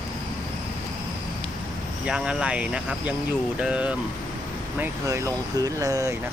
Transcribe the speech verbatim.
ยางอะไหล่นะครับยังอยู่เดิมไม่เคยลงพื้นเลยนะ